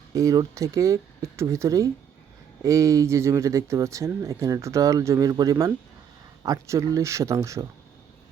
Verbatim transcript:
এই রোড থেকে একটু ভিতরেই এই যে জমিটা দেখতে পাচ্ছেন, এখানে টোটাল জমির পরিমাণ আটচল্লিশ শতাংশ।